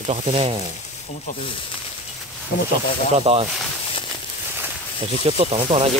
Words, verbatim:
抓好的呢。我们抓的。我们抓，我抓到。但是就到当当那就。